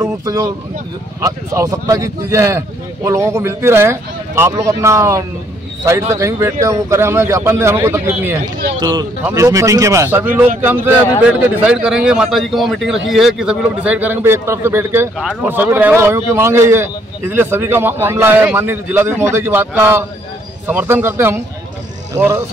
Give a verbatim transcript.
रूप से जो आवश्यकता की चीजें हैं वो लोगों को मिलती रहे। आप लोग अपना साइड से कहीं बैठ के वो करें, हमें ज्ञापन दें, हमें कोई तकलीफ नहीं है। तो हम लोग मीटिंग के बाद सभी लोग के हमसे अभी बैठ के डिसाइड करेंगे। माता जी की वो मीटिंग रखी है कि सभी लोग डिसाइड करेंगे भाई एक तरफ से बैठ के, और सभी ड्राइवर भाइयों की मांग है ये, इसलिए सभी का मामला है। माननीय जिलाधीश महोदय की बात का समर्थन करते हैं हम और